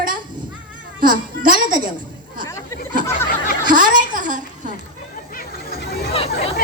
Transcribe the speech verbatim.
हा गाणं त्याच्यावर. हार आहे का हार? हा